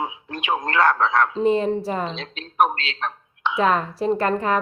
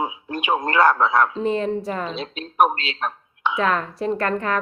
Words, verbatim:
มีโชคมีลาภเหรอครับเมียนจ้ะเอฟซีโชคดีครับจ้ะเช่นกันค่ะ